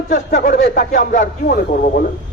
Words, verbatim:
চেষ্টা করবে তাকে আমরা আর কি মনে করবো বলেন?